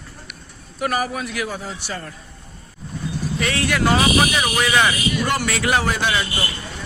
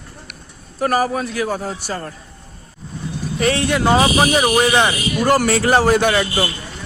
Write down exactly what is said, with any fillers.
তো নবাবগঞ্জ গিয়ে কথা হচ্ছে আবার। এই যে নবাবগঞ্জের ওয়েদার, পুরো মেঘলা ওয়েদার একদম।